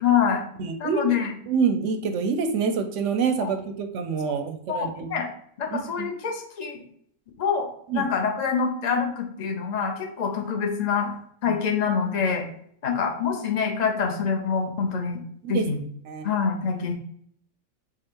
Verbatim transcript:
はい。なので、うん、いいけどいいですね、そっちのね、砂漠とかも。そう、ね、なんかそういう景色を、なんかラクダに乗って歩くっていうのが結構特別な体験なので、なんかもしね、行かれたらそれも本当にぜひ、はい、体験